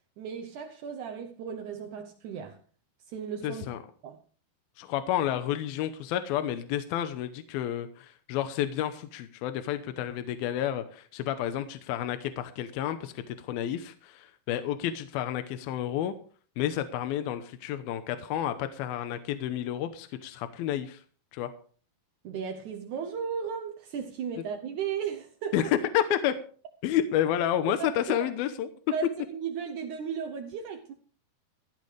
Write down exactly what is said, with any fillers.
Mais chaque chose arrive pour une raison particulière. C'est une C'est leçon de vie, ça. quoi. Je crois pas en la religion, tout ça, tu vois, mais le destin, je me dis que, genre, c'est bien foutu, tu vois. Des fois, il peut t'arriver des galères. Je sais pas, par exemple, tu te fais arnaquer par quelqu'un parce que t'es trop naïf. Ben, ok, tu te fais arnaquer cent euros, mais ça te permet, dans le futur, dans quatre ans, à pas te faire arnaquer deux mille euros parce que tu seras plus naïf, tu vois. Béatrice, bonjour. C'est ce qui m'est arrivé. Mais voilà, au moins, ça t'a servi de leçon. Bah, c'est- ils veulent des deux mille euros direct.